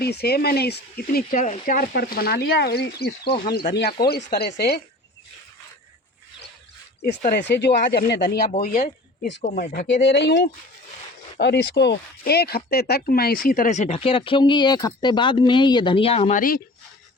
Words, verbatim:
इसे मैंने इस इतनी चार, चार परत बना लिया। और इसको हम धनिया को इस तरह से इस तरह से जो आज हमने धनिया बोई है इसको मैं ढके दे रही हूँ। और इसको एक हफ्ते तक मैं इसी तरह से ढके रखूँगी। एक हफ्ते बाद में ये धनिया हमारी